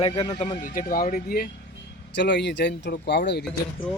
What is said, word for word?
ટાઈગરનો તમને રિઝલ્ટ વાવડી દઈએ. ચલો અહીંયા જઈને થોડુંક વાવડે રિઝલ્ટ તો